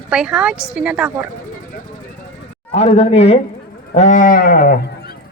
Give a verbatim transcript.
by Hajj Spinatahor.